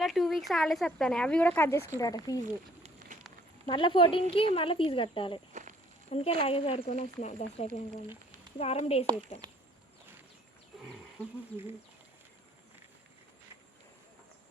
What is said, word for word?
Two weeks holidays వస్తాయి, అవి కూడా కట్ చేసుకుంటారట ఫీజు. మళ్ళీ ఫోర్టీన్కి మళ్ళీ ఫీజు కట్టాలి. అందుకే లగేజ్ ఆడుకొని వస్తున్నా దసరాకి. వారం డేస్ అవుతాం.